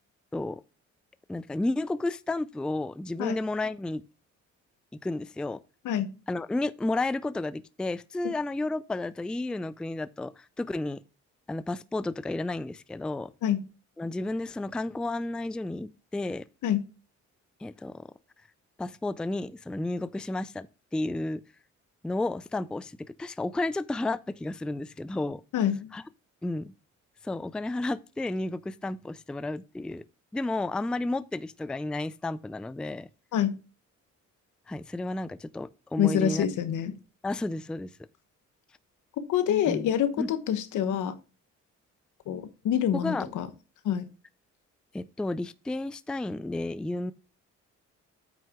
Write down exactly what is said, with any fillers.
と、なんてか、入国スタンプを自分ではい。もらいに行くんですよ。はい。あの、にもらえることができて、普通、あの、ヨーロッパだと イーユー の国だと、特に、あの、パスポートとかいらないんですけど、はい。あの自分でその観光案内所に行って、はい。えっと、パスポートにその入国しましたっていうのをスタンプを押しててく、確かお金ちょっと払った気がするんですけど、はい。はうん、そう、お金払って入国スタンプをしてもらうっていう。でも、あんまり持ってる人がいないスタンプなので、はい。はい、それはなんかちょっと思い出になる。珍しいですよね。あ、そうです、そうです。ここうん。でやるこうんととしては、こう、見るものとここが、か、はい。えっと、リヒテンシュタインで有